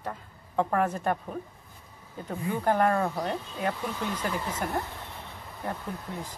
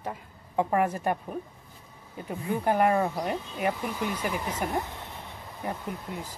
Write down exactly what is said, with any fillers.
এটা অপৰাজিতা ফুল, এইটো ব্লু কালাৰৰ হয়। এয়া ফুল ফুলিছে দেখিছেনে? এয়া ফুল ফুলিছে।